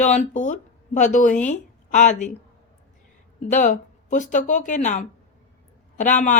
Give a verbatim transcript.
जौनपुर, भदोही आदि। द पुस्तकों के नाम रामायण,